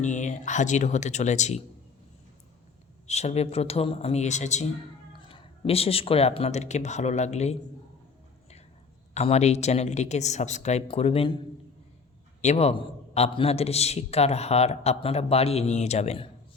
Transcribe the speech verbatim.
নিয়ে হাজির হতে চলেছি। সর্বপ্রথম আমি এসেছি বিশেষ করে আপনাদেরকে ভালো লাগলে আমার এই চ্যানেলটিকে সাবস্ক্রাইব করবেন এবং আপনাদের শিক্ষার হার আপনারা বাড়িয়ে নিয়ে যাবেন।